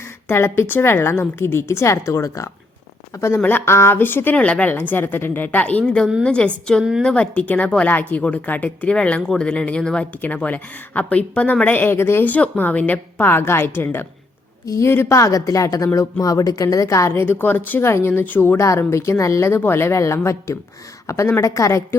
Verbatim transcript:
തിളപ്പിച്ച വെള്ളം നമുക്ക് ഇതിലേക്ക് ചേർത്ത് കൊടുക്കാം. അപ്പോൾ നമ്മൾ ആവശ്യത്തിനുള്ള വെള്ളം ചേർത്തിട്ടുണ്ട് കേട്ടോ. ഇനി ഇതൊന്ന് ജസ്റ്റ് ഒന്ന് വറ്റിക്കണ പോലെ ആക്കി കൊടുക്കാം കേട്ടോ. ഇത്തിരി വെള്ളം കൂടുതലുണ്ടെങ്കിൽ ഒന്ന് വറ്റിക്കണ പോലെ. അപ്പോൾ ഇപ്പം നമ്മുടെ ഏകദേശം ഉപ്മാവിൻ്റെ പാകമായിട്ടുണ്ട്. ഈ ഒരു പാകത്തിലാട്ടോ നമ്മൾ ഉപ്മാവ് എടുക്കേണ്ടത്. കാരണം ഇത് കുറച്ച് കഴിഞ്ഞൊന്ന് ചൂടാറുമ്പോഴേക്കും നല്ലതുപോലെ വെള്ളം വറ്റും. അപ്പം നമ്മുടെ കറക്റ്റ്